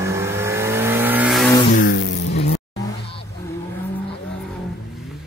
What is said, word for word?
(no speech)